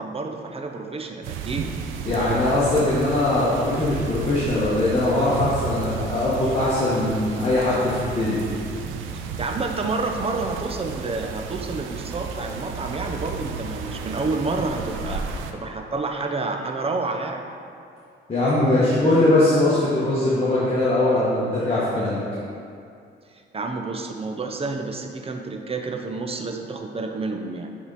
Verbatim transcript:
برضه في حاجة بروفيشنال اكيد. يعني انا قصدك ان انا مش بروفيشنال ولا انا بعرف احسن اطبخ احسن من اي حد في الدنيا. يا عم انت مره في مره هتوصل هتوصل للمستوى بتاع المطعم يعني، برضه انت مش من اول مره هتبقى هتبقى هتطلع حاجه حاجه روعه يعني. يا عم ماشي، قول لي بس وصفة الرز بلبن كده الأول قبل ما ترجع في كلامك. يا عم بص، الموضوع سهل بس في كام تريكايه كده في النص لازم تاخد بالك منهم يعني.